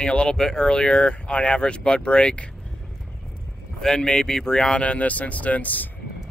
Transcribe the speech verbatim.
A little bit earlier on average bud break than maybe Brianna in this instance.